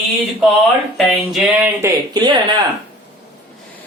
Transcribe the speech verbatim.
is called tangent. Clear है ना?